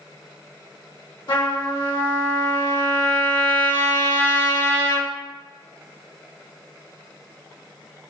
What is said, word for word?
(no speech)